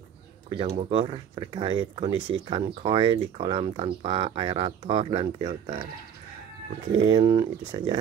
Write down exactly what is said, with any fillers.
Kujang Bogor terkait kondisi ikan koi di kolam tanpa aerator dan filter. Mungkin itu saja.